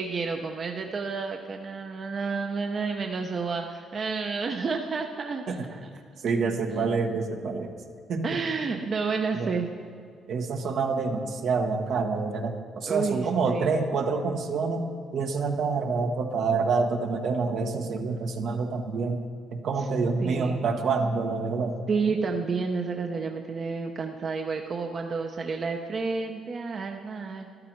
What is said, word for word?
quiero comerte toda la cana, menos soba. Sí, ya sé cuál es, ya sé cuál es. No me la sé. No, esa sonaba demasiado acá, la verdad. O sea, son Uy, como sí. tres, cuatro canciones y eso a cada rato, cada rato te meten en las redes sociales resonando también. Es como que, Dios mío, Sí. ¿hasta cuándo, la verdad? Sí, también esa canción ya me tiene cansada, igual como cuando salió la de Frente al Mar.